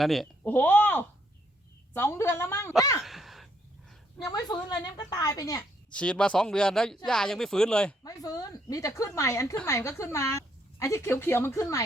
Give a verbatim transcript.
แล้วนี่โอ้โหสองเดือนแล้วมั้งเนี่ยยังไม่ฟื้นเลยเนี่ยก็ตายไปเนี่ยฉีดมาสองเดือนแล้วหญ้ายังไม่ฟื้นเลยไม่ฟื้นมีแต่ขึ้นใหม่อันขึ้นใหม่ก็ขึ้นมาไอ้ที่เขียวๆมันขึ้นใหม่